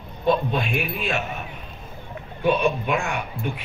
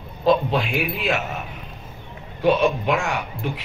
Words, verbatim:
और बहेलिया तो अब बड़ा दुखी